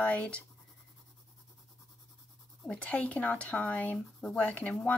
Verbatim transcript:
We're taking our time, we're working in one